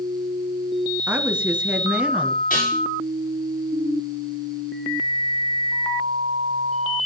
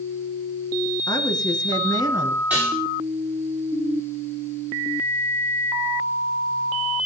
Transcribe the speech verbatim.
I was his head man on